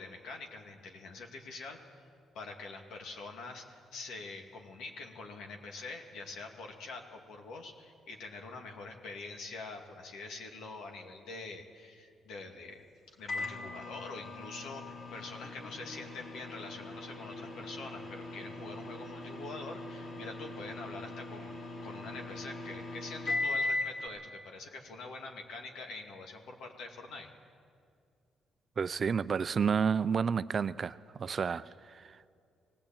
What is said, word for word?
de mecánicas de inteligencia artificial para que las personas se comuniquen con los N P C, ya sea por chat o por voz, y tener una mejor experiencia, por así decirlo, a nivel de, de, de- de multijugador, o incluso personas que no se sienten bien relacionándose con otras personas, pero quieren jugar un juego multijugador. Mira, tú pueden hablar hasta con, con un N P C. ¿Qué, qué sientes tú al respecto de esto? ¿Te parece que fue una buena mecánica e innovación por parte de Fortnite? Pues sí, me parece una buena mecánica. O sea,